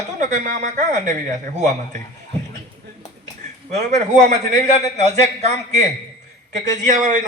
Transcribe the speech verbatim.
તો ને કે આમાં કાં નેવી રહ્યા છે હુવામાંથી બરોબર હુવામાંથી નેવી રહ્યા એટલે હજે કામ કે કે કજિયા વાળો